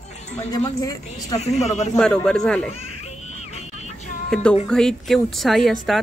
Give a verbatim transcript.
म्हणजे मग हे स्टफिंग बरोबर बरोबर झालंय. हे दोघंही इतके उत्साही असतात